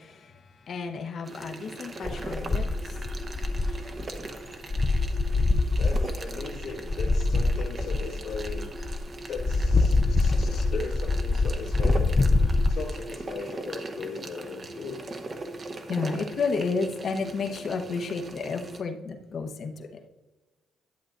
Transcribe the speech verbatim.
and I have a decent patchwork lips. That's illusion. That's something satisfying. That's there's something satisfying. Satisfying Yeah, it really is, and it makes you appreciate the effort that goes into it.